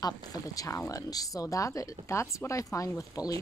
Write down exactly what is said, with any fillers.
up for the challenge. So that that's what I find with bully